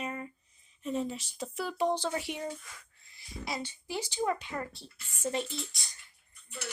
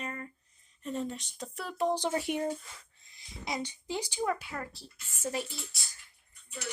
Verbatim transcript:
there. And then there's the food bowls over here. And these two are parakeets, so they eat